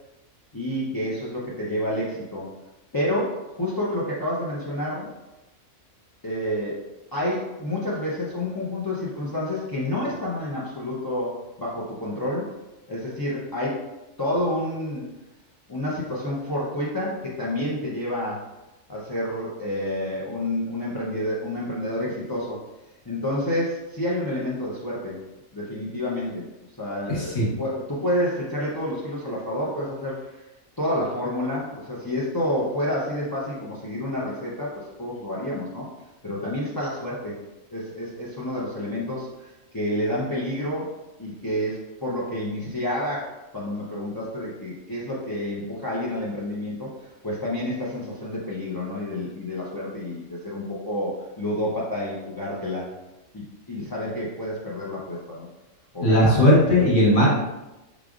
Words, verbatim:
y que eso es lo que te lleva al éxito. Pero justo lo que acabas de mencionar, eh, hay muchas veces un conjunto de circunstancias que no están en absoluto bajo tu control. Es decir, hay todo un, una situación fortuita que también te lleva a ser eh, un, un, emprendedor, un emprendedor exitoso. Entonces, sí hay un elemento de suerte, definitivamente. O sea, Sí, tú puedes echarle todos los kilos al asador, puedes hacer toda la fórmula. O sea, si esto fuera así de fácil como seguir una receta, pues todos lo haríamos, ¿no? Pero también está la suerte. Es, es, es uno de los elementos que le dan peligro y que es por lo que iniciaba cuando me preguntaste de que, qué es lo que empuja a alguien al emprendimiento, pues también esta sensación de peligro, ¿no? Y de, y de la suerte y de ser un poco ludópata y jugártela y, y saber que puedes perder la apuesta, ¿no? O la ganar. suerte y el mar.